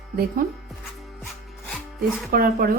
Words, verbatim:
দেখুন টেস্ট করার পরেও